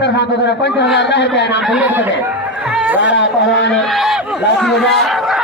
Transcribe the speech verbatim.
पंच हजार रुपये नाम